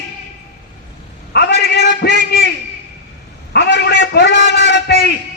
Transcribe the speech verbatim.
அவர்களை பிடுங்கி அவருடைய பொருளாதாரத்தை